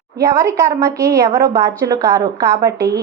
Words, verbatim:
ఎవరి కర్మకి ఎవరు బాధ్యులు కారు. కాబట్టి